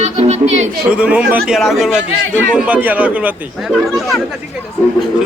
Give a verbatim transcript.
শুধু মোমবাতি আর আগরবাতি, শুধু মোমবাতি আর আগরবাতি।